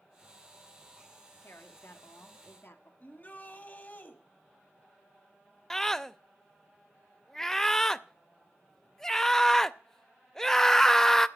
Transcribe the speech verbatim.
Harry, is that all? Is that all? No! Ah! Ah!